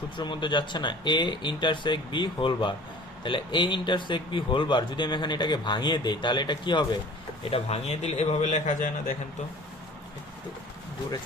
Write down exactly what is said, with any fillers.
সূত্রের মধ্যে যাচ্ছে না, এ ইন্টারসেক্ট বি হোল বার। তাহলে এ ইন্টারসেক্ট বি হোল বার যদি আমি এখানে এটাকে ভাঙিয়ে দেই তাহলে এটা কি হবে, এটা ভাঙিয়ে দিলে এভাবে লেখা যায় না, দেখেন তো একটু দূরে